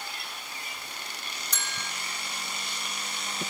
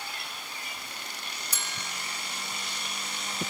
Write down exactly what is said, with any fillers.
(no speech)